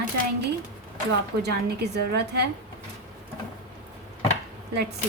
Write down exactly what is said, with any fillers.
चाहेंगी जो आपको जानने की ज़रूरत है? Let's see.